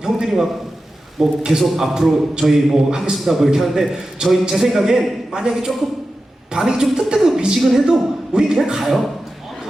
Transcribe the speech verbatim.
형들이 막 뭐 계속 앞으로 저희 뭐 하겠습니다 뭐 이렇게 하는데 저희 제 생각엔 만약에 조금 반응이 좀 뜨뜻하고 미지근해도 우리 그냥 가요.